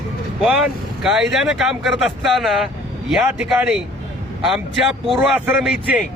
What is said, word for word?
पण कायद्यानं काम करत असताना या ठिकाणी आमच्या पूर्वाश्रमीचे